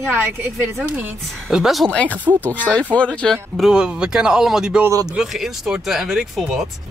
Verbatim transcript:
Ja, ik, ik weet het ook niet. Het is best wel een eng gevoel toch? Ja, stel je voor dat je... Ik bedoel, we kennen allemaal die beelden dat bruggen instorten en weet ik veel wat.